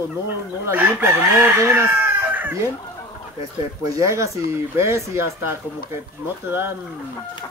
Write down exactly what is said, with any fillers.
No, no la limpias, no ordenas bien, este, pues llegas y ves y hasta como que no te dan